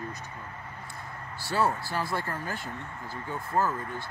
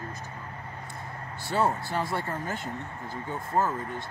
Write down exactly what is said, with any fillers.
years to come. So, it sounds like our mission as we go forward is